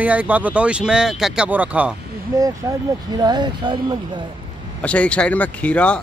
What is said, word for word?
भैया एक बात बताओ, इसमें क्या क्या बो रखा? इसमें एक साइड में खीरा है, एक साइड में घिया है। अच्छा, एक साइड में खीरा